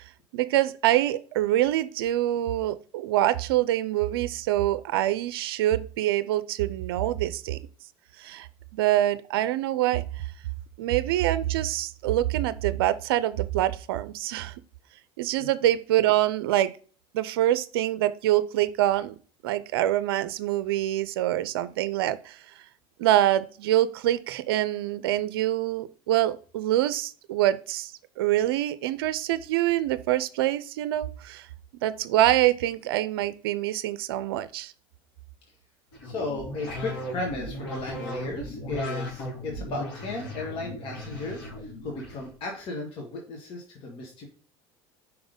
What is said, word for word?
because I really do watch all day movies, so I should be able to know these things. But I don't know why. Maybe I'm just looking at the bad side of the platforms. It's just that they put on like the first thing that you'll click on, like a romance movies or something like that you'll click, and then you well lose what's really interested you in the first place, you know? That's why I think I might be missing so much. So, a quick premise for the Langoliers is it's about ten airline passengers who become accidental witnesses to the mysterious